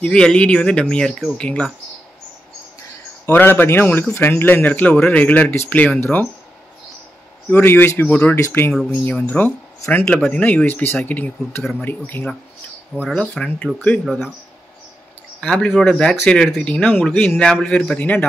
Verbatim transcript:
இது எல்இடி வந்து டம்மியாக இருக்குது. ஓகேங்களா, ஓவரால் பார்த்தீங்கன்னா உங்களுக்கு ஃப்ரண்டில் இந்த இடத்துல ஒரு ரெகுலர் டிஸ்பிளே வந்துடும். ஒரு யூஎஸ்பி போர்ட்டோட டிஸ்பிளே உங்களுக்கு இங்கே வந்துடும். ஃப்ரண்ட்டில் பார்த்தீங்கன்னா யூஎஸ்பி சாக்கெட் இங்கே கொடுத்துக்கிற மாதிரி. ஓகேங்களா, ஓவராலாக ஃப்ரண்ட் லுக்கு இவ்வளோ தான். ஆம்பிளிஃபையரோட பேக் சைடு எடுத்துக்கிட்டிங்கன்னா உங்களுக்கு இந்த ஆம்பிளிஃபையர் பார்த்தீங்கன்னா